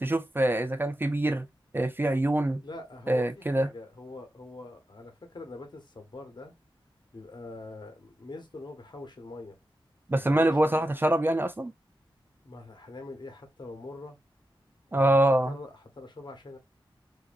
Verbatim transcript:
تشوف آه، اذا كان في بير، آه، في عيون، لا هو آه، في كده. حاجة، هو هو على فكرة نبات الصبار ده بيبقى ميزته ان هو بيحوش المية. بس الماء اللي جوه صراحه تتشرب يعني اصلا. ما هنعمل ايه حتى لو مرة؟ اه. هضطر هضطر اشربها عشان